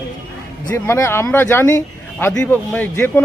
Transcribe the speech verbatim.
যে মানে আমরা জানি আদিবাসী যে কোনো